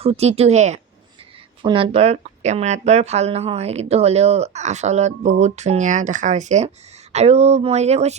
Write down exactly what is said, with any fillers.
ফুটিটোহে ফোনত বাৰু কেমেৰাত বাৰু ভাল নহয় কিন্তু হ'লেও আচলত বহুত ধুনীয়া দেখা হৈছে আৰু মই যে কৈছিলোঁ